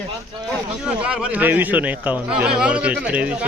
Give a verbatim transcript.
ત્રેવીસો ને એકાવન રૂપિયાનો ભાવ છે. ત્રેવીસો